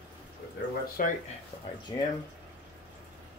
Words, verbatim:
Go to their website for I G M.